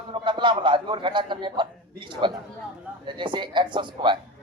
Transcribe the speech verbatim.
का अगला वाला जो घटा करने पर बीच वाला जैसे एक्स स्क्वायर